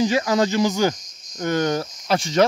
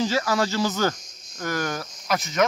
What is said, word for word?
Önce anacımızı e, açacağız.